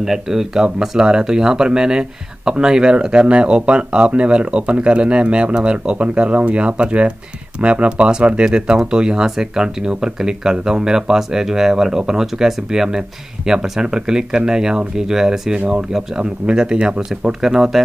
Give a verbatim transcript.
Net का मसला आ रहा है। तो यहाँ पर मैंने अपना ही वैलेट करना है ओपन, आपने वैलेट ओपन कर लेना है। मैं अपना वैलेट ओपन कर रहा हूँ। यहाँ पर जो है मैं अपना पासवर्ड दे देता हूँ, तो यहाँ से कंटिन्यू पर क्लिक कर देता हूँ। मेरा पास जो है वैलेट ओपन हो चुका है। सिंपली हमने यहाँ पर सेंड पर क्लिक करना है। यहाँ उनकी जो है रिसीविंग अमाउंट की आपको मिल जाती है, यहाँ पर उसे पोर्ट करना होता है।